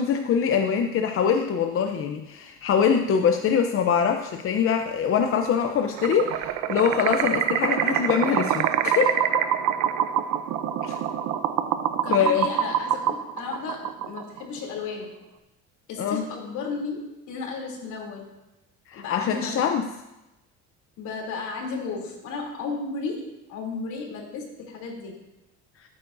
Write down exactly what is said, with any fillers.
نزل كل الوان كده. حاولت والله يعني حاولت وبشتري بس ما بعرفش، تلاقيني بقى وانا خلاص وانا واقفه بشتري اللي هو خلاص انا قصت الحاجه هات لي بقى منها الاسود. كمان ايه، انا انا واحده ما بتحبش الالوان، الصيف اجبرني ان انا البس ملون عشان الشمس، بقى عندي خوف، وانا عمري عمري ما لبست الحاجات دي.